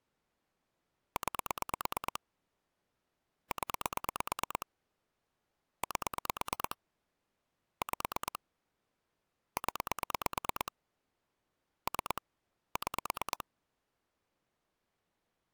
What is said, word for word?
(no speech)